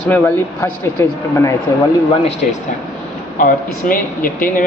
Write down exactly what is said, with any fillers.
इसमें वाली first stage पे बनाए थे, वाली वन स्टेज था और इसमें ये टेन